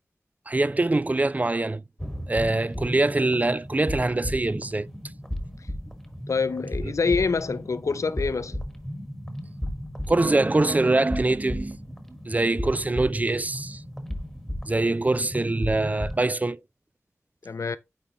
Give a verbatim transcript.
هي بتخدم كليات معينة، آه، كليات ال- الكليات الهندسية بالذات. طيب زي ايه مثلا؟ كورسات ايه مثلا؟ كورس زي كورس الرياكت نيتيف، زي كورس النود جي اس، زي كورس البايثون. تمام.